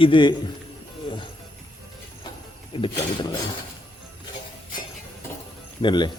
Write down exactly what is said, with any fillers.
ഇത് എടുക്കാൻ കിട്ടുന്നില്ല ഇതല്ലേ